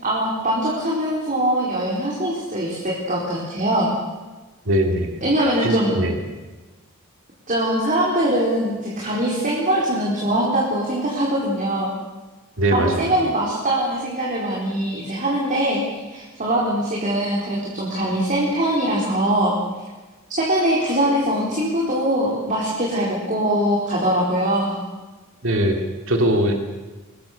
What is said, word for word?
아, 만족하면서 여행하실 수 있을 것 같아요. 네네. 왜냐면 진, 좀, 네. 좀 사람들은 그 간이 센 걸 저는 좋아한다고 생각하거든요. 네, 간이 맞아요. 세면 맛있다라는 생각을 많이 이제 하는데, 저런 음식은 그래도 좀 간이 센 편이라서, 최근에 부산에서 온 친구도 맛있게 잘 먹고 가더라고요. 네, 저도